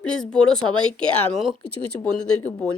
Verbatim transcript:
please বলো সবাইকে, আমিও কিছু কিছু বন্ধুদেরকে বল